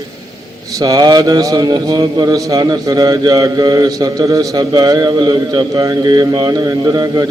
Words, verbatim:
ਸਾਧ ਸਮੂਹ ਪ੍ਰਸੰਨ ਕਰੈ ਜਗ, ਸਤਰ ਸਭੈ ਅਵਲੋਕ ਚਪਾਂਗੇ, ਮਾਨਵ ਇੰਦਰਾ